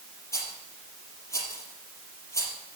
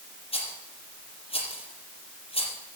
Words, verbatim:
(no speech)